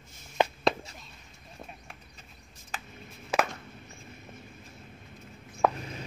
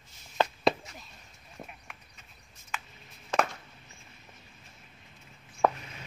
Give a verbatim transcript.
(no speech)